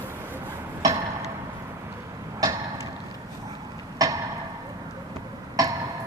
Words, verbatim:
(no speech)